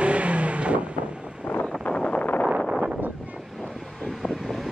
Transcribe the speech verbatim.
(no speech)